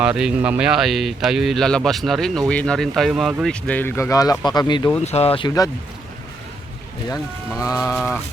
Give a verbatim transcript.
Haring mamaya ay tayo lalabas na rin, uwi na rin tayo mga guwiks dahil gagala pa kami doon sa syudad. Ayan, mga